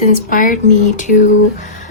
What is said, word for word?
inspired me to